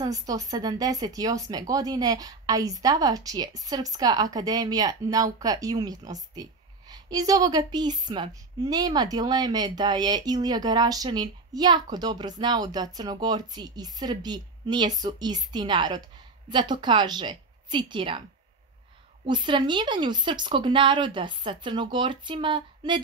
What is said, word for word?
osamsto sedamdeset osme. godine, a izdavač je Srpska akademija nauka i umjetnosti. Iz ovoga pisma nema dileme da je Ilija Garašanin jako dobro znao da Crnogorci i Srbi nisu isti narod. Zato kaže, citiram: "U sravnjivanju srpskog naroda sa Crnogorcima ne